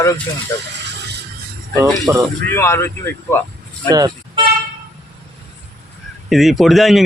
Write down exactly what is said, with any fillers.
ఆరోగ్యం ఉంటుంది, బియ్యం ఆరోగ్యం ఎక్కువ. ఇది పొడి ధాన్యం